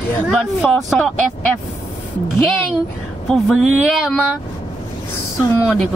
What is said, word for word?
Yeah. But for son F F gang, pour vraiment sous mon